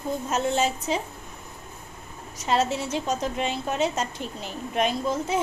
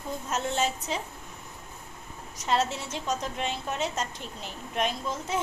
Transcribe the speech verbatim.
খুব ভালো লাগছে। সারাদিনে যে কত ড্রয়িং করে তার ঠিক নেই। ড্রয়িং বলতে